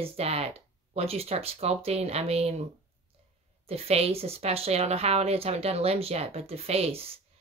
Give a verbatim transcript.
is that once you start sculpting, I mean, the face especially, I don't know how it is, I haven't done limbs yet, but the face,